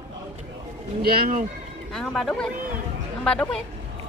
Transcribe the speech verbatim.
Dạ không? À không bà đút đi. Không bà đút đi.